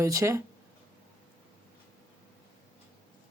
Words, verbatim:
হয়েছে।